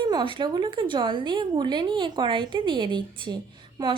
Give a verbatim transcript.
মশলাগুলোকে জল দিয়ে গুলে নিয়ে কড়াইতে দিয়ে দিচ্ছি।